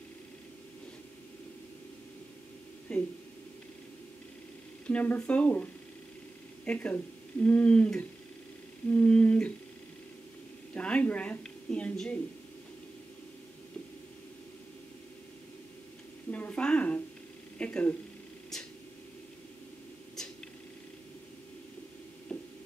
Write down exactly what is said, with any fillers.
P. Number four, echo, ng, ng. Digraph, ng. Number five, echo, t, t.